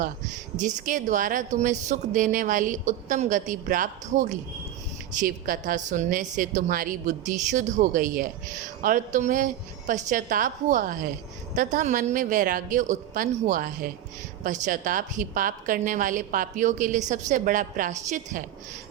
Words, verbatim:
जिसके द्वारा तुम्हें सुख देने वाली उत्तम गति प्राप्त होगी। शिव कथा सुनने से तुम्हारी बुद्धि शुद्ध हो गई है और तुम्हें पश्चाताप हुआ है तथा मन में वैराग्य उत्पन्न हुआ है। पश्चाताप ही पाप करने वाले पापियों के लिए सबसे बड़ा प्रायश्चित है।